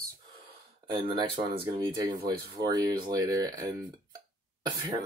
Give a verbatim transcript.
and the next one is going to be taking place four years later, and apparently